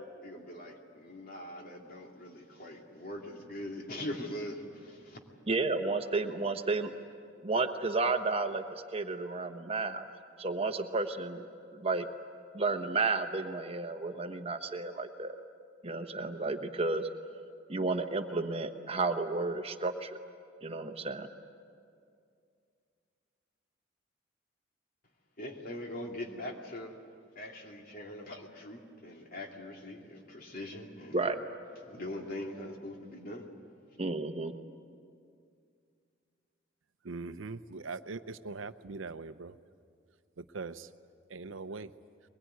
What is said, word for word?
You're gonna be like, nah, that don't really quite work as good. You know what I'm saying? Yeah, once they once they once because our dialect is catered around the math. So once a person like learn the math, they can like, yeah, well, let me not say it like that. You know what I'm saying? Like because you want to implement how the word is structured. You know what I'm saying? Yeah, then we're gonna get back to actually caring about truth and accuracy and precision Right. and doing things that's supposed to be done. Mm-hmm. Mm-hmm. It's gonna have to be that way, bro, because ain't no way